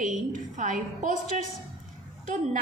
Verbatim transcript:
paint five posters. तो